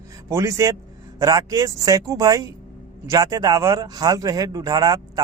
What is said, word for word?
પોલીસે રાકેશ સેકુભાઈ જાતેદાવર હાલ રહે દુધાળા